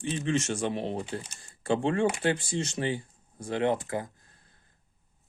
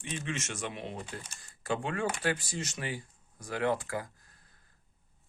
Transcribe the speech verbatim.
і більше замовити. Кабельок тайп-сішний, зарядка